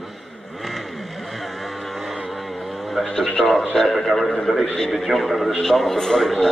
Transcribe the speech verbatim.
Best of start, set, recovering and releasing the jump over the stomach of body.